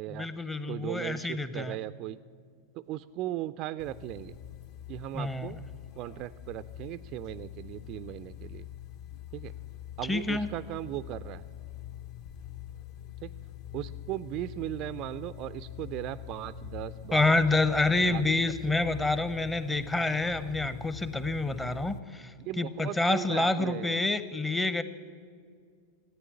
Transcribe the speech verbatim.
या बिल्कुल बिल्कुल, कोई वो डोमेन ऐसे ही शिफ्ट देते कर रहा है या हैं। कोई, तो उसको वो उठा के रख लेंगे कि हम आपको हाँ कॉन्ट्रैक्ट पे रखेंगे छह महीने के लिए, तीन महीने के लिए, ठीक है। अब वो ठीक है। उसका काम वो कर रहा है, ठीक। उसको बीस मिल रहा है मान लो, और इसको दे रहा है पाँच दस पाँच बारह। दस अरे अब बीस, मैं बता रहा हूँ, मैंने देखा है अपनी आंखों से, तभी मैं बता रहा हूँ ये कि बहुत पचास गलत लाख है। रुपए लिए गए